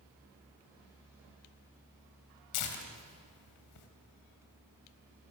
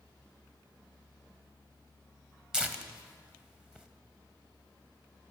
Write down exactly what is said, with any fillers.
(no speech)